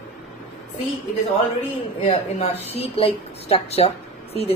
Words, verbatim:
See, it is already in, uh, in a sheet-like structure. See, this